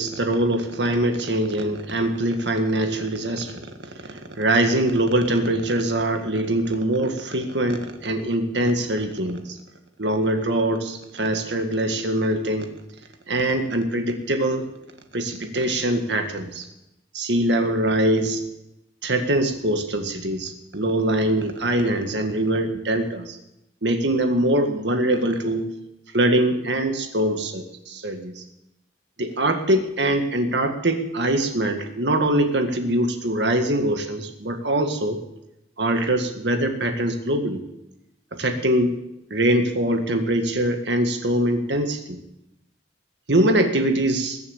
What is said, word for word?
The role of climate change in amplifying natural disasters. Rising global temperatures are leading to more frequent and intense hurricanes, longer droughts, faster glacial melting, and unpredictable precipitation patterns. Sea level rise threatens coastal cities, low-lying islands, and river deltas, making them more vulnerable to flooding and storm surges. The Arctic and Antarctic ice melt not only contributes to rising oceans but also alters weather patterns globally, affecting rainfall, temperature, and storm intensity. Human activities